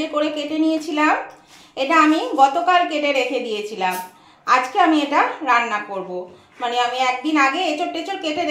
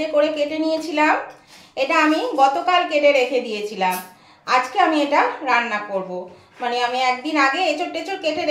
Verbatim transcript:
করে কেটে নিয়েছিলাম। এটা আমি গতকাল কেটে রেখে দিয়েছিলাম, আজকে আমি এটা রান্না করব। মানে আমি একদিন আগে এঁচড় টেচড় কেটে